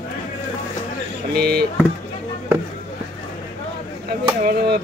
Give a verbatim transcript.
আমি আমি আমারও